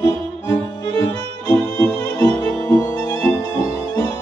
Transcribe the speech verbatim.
(no speech)